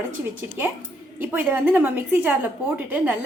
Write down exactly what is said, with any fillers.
அரைச்சி வச்சுருக்கேன். இப்போ இதை வந்து நம்ம மிக்ஸி ஜாரில் போட்டுட்டு நல்லா